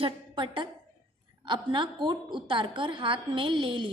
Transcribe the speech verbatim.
झटपट अपना कोट उतारकर हाथ में ले लिया।